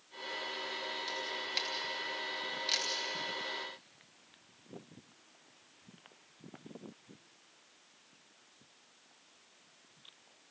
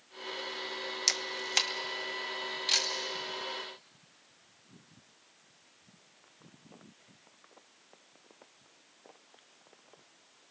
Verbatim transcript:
(no speech)